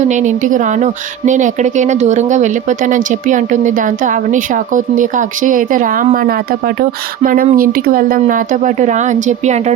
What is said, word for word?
నేను ఇంటికి రాను, నేను ఎక్కడికైనా దూరంగా వెళ్ళిపోతానని చెప్పి అంటుంది. దాంతో అవని షాక్ అవుతుంది. ఇక అక్షయ్ అయితే రా అమ్మ నాతో పాటు, మనం ఇంటికి వెళ్దాం, నాతో పాటు రా అని చెప్పి అంటాడు.